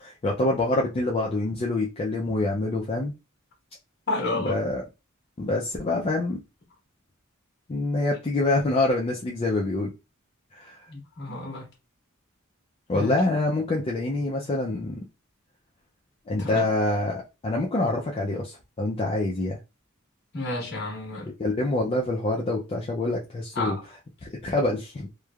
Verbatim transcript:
يعتبر بقى اقرب اتنين لبعض، وينزلوا يتكلموا ويعملوا، فاهم. حلو والله. ب... بس بقى فاهم ان هي بتيجي بقى من اقرب الناس ليك زي ما بيقول. والله. والله ماشي. انا ممكن تلاقيني مثلا انت، تلاقي. انا ممكن اعرفك عليه اصلا لو انت عايز يعني. ماشي يا عم. بيتكلموا والله في الحوار ده وبتاع، عشان بقول لك تحسه آه. اتخبل.